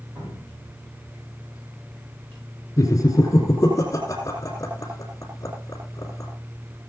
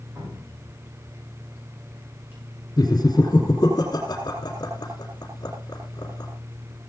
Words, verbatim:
(no speech)